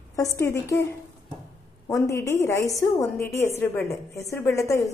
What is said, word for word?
first ಇದಕ್ಕೆ ಒಂದು ಇಡಿ rice ಒಂದು ಇಡಿ ಹೆಸರು ಬೇಳೆ ಹೆಸರು ಬೇಳೆ ತ ಯೂಸ್